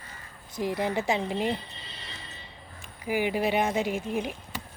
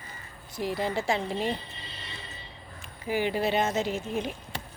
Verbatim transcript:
ചീരേൻ്റെ തണ്ടിന് കേടുവരാത്ത രീതിയിൽ